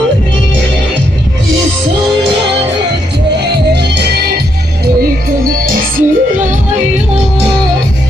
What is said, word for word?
(no speech)